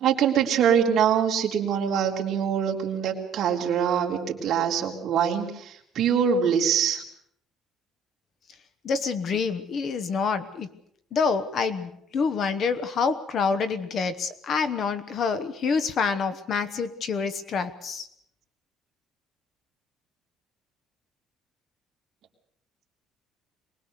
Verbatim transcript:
I can picture it now, sitting on a balcony overlooking the caldera with a glass of wine. Pure bliss. That's a dream. It is not. It, though I do wonder how crowded it gets. I'm not a huge fan of massive tourist traps.